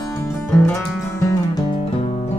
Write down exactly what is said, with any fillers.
(no speech)